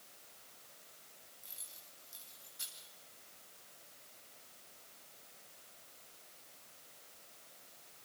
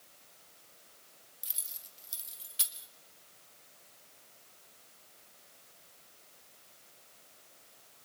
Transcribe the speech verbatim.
(no speech)